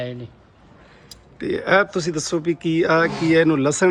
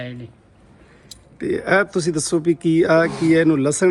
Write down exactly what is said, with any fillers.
ਤੇ ਇਹ ਤੁਸੀਂ ਦੱਸੋ ਵੀ ਕੀ ਆ ਕੀ ਹੈ ਇਹਨੂੰ ਲਸਣ